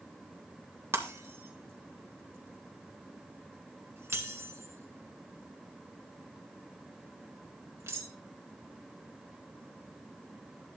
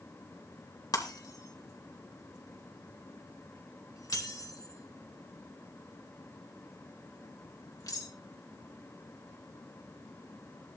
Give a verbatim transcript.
(no speech)